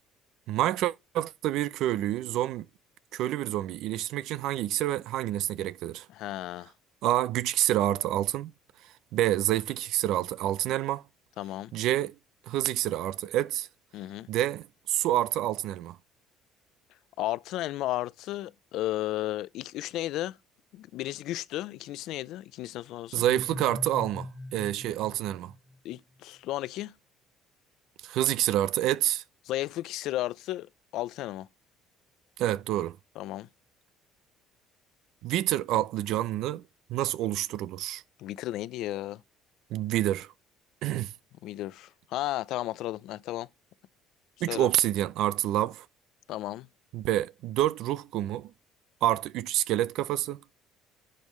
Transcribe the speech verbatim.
Minecraft'ta bir köylüyü zombi, köylü bir zombiyi iyileştirmek için hangi iksir ve hangi nesne gereklidir? Ha, A. Güç iksiri artı altın. B. Zayıflık iksiri artı altın elma. tamam. C. Hız iksiri artı et. Hı hı. D. Su artı altın elma. Altın elma artı eee, ilk üç neydi? Birincisi güçtü. İkincisi neydi? İkincisinden sonrası. Zayıflık artı alma. Ee, şey altın elma. İlk- Sonraki Hız iksiri artı et. zayıflık iksiri artı altın elma. Evet, doğru. Tamam. Wither adlı canlı nasıl oluşturulur? Wither neydi ya? Wither. Wither. Ha tamam hatırladım. Ha, tamam. üç Söyle. obsidyen artı lav. Tamam. B. dört ruh kumu artı üç iskelet kafası.